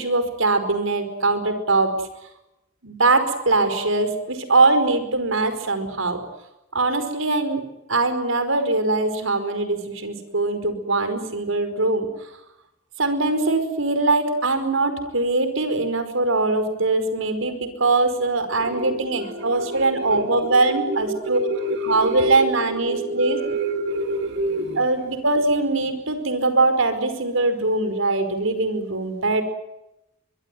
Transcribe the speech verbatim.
issue of cabinet, countertops, backsplashes, which all need to match somehow. Honestly, I, I never realized how many decisions go into one single room. Sometimes I feel like I'm not creative enough for all of this, maybe because uh, I'm getting exhausted and overwhelmed as to how will I manage this. Uh, because you need to think about every single room, right? Living room, bed,